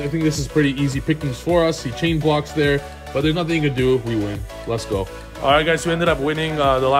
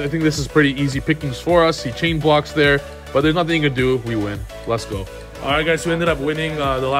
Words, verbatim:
I think this is pretty easy pickings for us. He chain blocks there, but there's nothing you can do. We win. Let's go. All right, guys, we ended up winning uh, the last